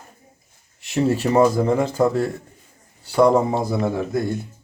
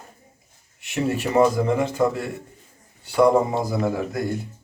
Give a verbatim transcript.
Şimdiki malzemeler tabi sağlam malzemeler değil.